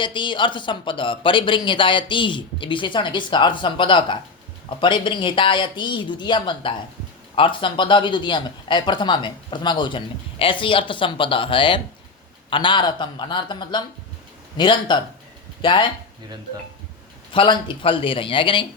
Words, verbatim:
अर्थ संपदा परिबृंहितायति, ये विशेषण है किसका? अर्थ संपदा का। और परिबृंहितायति द्वितीया बनता है, अर्थ संपदा भी द्वितीया में, प्रथमा में, प्रथमा बहुवचन में। ऐसी अर्थ संपदा है अनारतम, अनारतम मतलब निरंतर, क्या है? निरंतर फलंती, फल दे रही है कि नहीं?